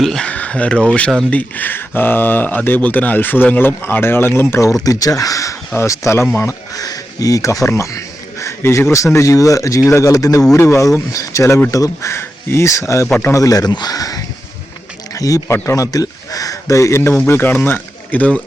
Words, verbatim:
രോഗശാന്തി അതേപോലെ തന്നെ അത്ഭുതങ്ങളും അടയാളങ്ങളും പ്രവർത്തിച്ച സ്ഥലമാണ് ഈ കഫർനഹൂം. യേശുക്രിസ്തുവിൻ്റെ ജീവിത ജീവിതകാലത്തിൻ്റെ ഭൂരിഭാഗം ചെലവിട്ടതും ഈ പട്ടണത്തിലായിരുന്നു. ഈ പട്ടണത്തിൽ എൻ്റെ മുമ്പിൽ കാണുന്ന ഇത്